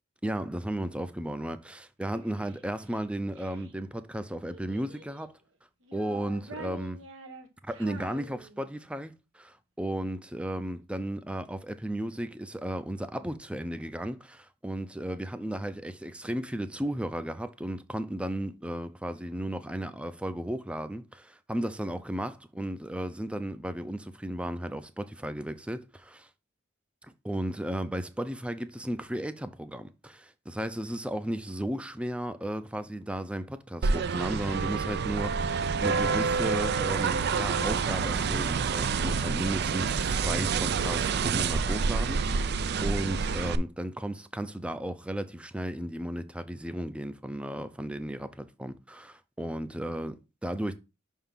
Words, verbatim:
Ja, das haben wir uns aufgebaut, weil wir hatten halt erstmal den, ähm, den Podcast auf Apple Music gehabt und ähm, hatten den gar nicht auf Spotify. Und ähm, dann äh, auf Apple Music ist äh, unser Abo zu Ende gegangen. Und äh, wir hatten da halt echt extrem viele Zuhörer gehabt und konnten dann äh, quasi nur noch eine äh, Folge hochladen. Haben das dann auch gemacht und äh, sind dann, weil wir unzufrieden waren, halt auf Spotify gewechselt. Und äh, bei Spotify gibt es ein Creator-Programm. Das heißt, es ist auch nicht so schwer, äh, quasi da seinen Podcast hochzuladen, sondern du musst halt nur eine gewisse ähm, ja, Aufgabe erfüllen. Äh, Du musst halt mindestens zwei Podcasts pro Monat hochladen. Und ähm, dann kommst, kannst du da auch relativ schnell in die Monetarisierung gehen von, äh, von den Lehrer-Plattformen. Und äh, dadurch,